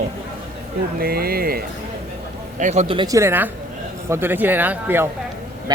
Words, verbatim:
รูปนี้ไอ้คนตัวเล็กชื่ออะไรนะคนตัวเล็กชื่ออะไรนะเปียว